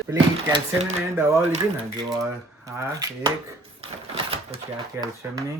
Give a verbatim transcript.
પેલી કેલ્શિયમની દવાઓ લીધી ને જો આ એક, પછી આ કેલ્શિયમની,